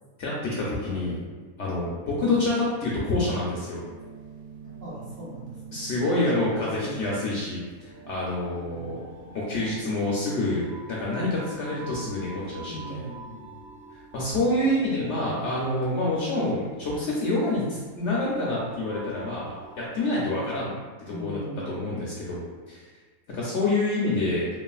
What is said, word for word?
てなってきた時に、あの、僕どちらかっていうと後者なんですよ。ああ、そうなんですね。すごいあの、風邪ひきやすいし、あの、もう休日もすぐ、なんか何か疲れるとすぐ寝込んじゃうし、みたいな。まあ、そういう意味で、まあ、あの、まあ、もちろん、直接ヨガにつながるかなって言われたら、まあ、やってみないとわからんってところだだと思うんですけど、なんかそういう意味で、